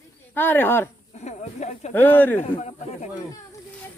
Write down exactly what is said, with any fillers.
Hari har. Hari.